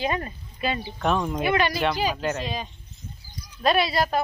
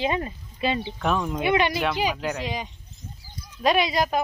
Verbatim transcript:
ને ગાંડી ઘઉં નું ધરાઈ જતા